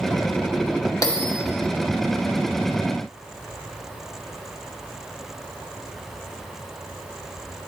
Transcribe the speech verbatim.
(no speech)